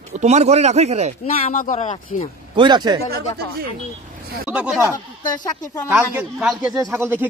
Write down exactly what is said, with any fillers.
তোমার ঘরে রাখোই খেরে না আমার ঘরে রাখছি না কই রাখছে কথা কালকে কালকে যে ছাগল দেখি